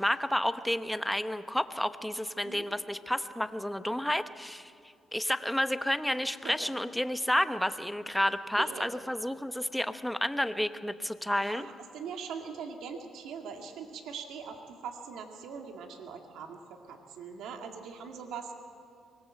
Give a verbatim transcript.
mag aber auch den ihren eigenen Kopf, auch dieses, wenn denen was nicht passt, machen so eine Dummheit. Ich sag immer, sie können ja nicht sprechen und dir nicht sagen, was ihnen gerade passt, also versuchen sie es dir auf einem anderen Weg mitzuteilen. Das sind ja schon intelligente Tiere. Ich finde, ich verstehe auch die Faszination, die manche Leute haben für Katzen. Ne? Also die haben sowas